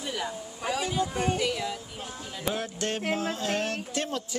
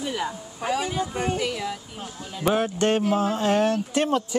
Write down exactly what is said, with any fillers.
Birthday, uh, Timothy. Birthday, Ma and Timothy.